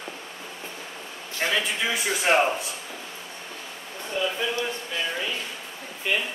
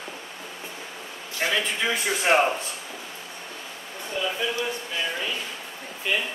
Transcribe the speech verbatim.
And introduce yourselves. This is uh, Fiddler's Mary, Finn.